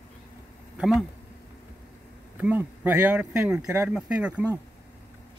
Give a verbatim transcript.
Come on. Come on. Right here out of the finger. Get out of my finger. Come on.